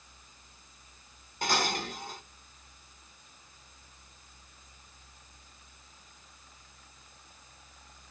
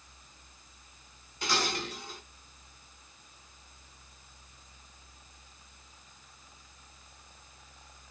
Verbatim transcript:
(no speech)